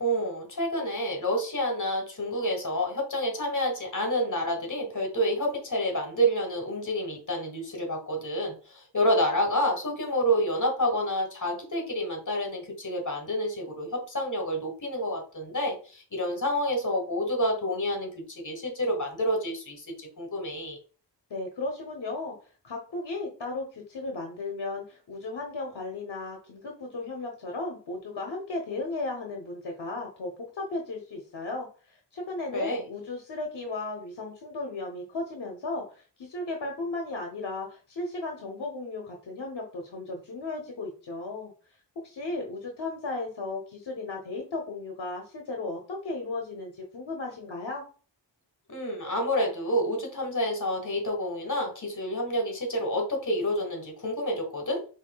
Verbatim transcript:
어, 최근에 러시아나 중국에서 협정에 참여하지 않은 나라들이 별도의 협의체를 만들려는 움직임이 있다는 뉴스를 봤거든. 여러 나라가 소규모로 연합하거나 자기들끼리만 따르는 규칙을 만드는 식으로 협상력을 높이는 것 같던데, 이런 상황에서 모두가 동의하는 규칙이 실제로 만들어질 수 있을지 궁금해. 네, 그러시군요. 각국이 따로 규칙을 만들면 우주 환경 관리나 긴급 구조 협력처럼 모두가 함께 대응해야 하는 문제가 더 복잡해질 수 있어요. 최근에는 그래. 우주 쓰레기와 위성 충돌 위험이 커지면서 기술 개발뿐만이 아니라 실시간 정보 공유 같은 협력도 점점 중요해지고 있죠. 혹시 우주 탐사에서 기술이나 데이터 공유가 실제로 어떻게 이루어지는지 궁금하신가요? 음, 아무래도 우주 탐사에서 데이터 공유나 기술 협력이 실제로 어떻게 이루어졌는지 궁금해졌거든?